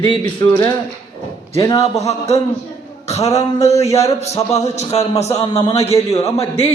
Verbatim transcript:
Bir sure Cenab-ı Hakk'ın karanlığı yarıp sabahı çıkarması anlamına geliyor ama değil.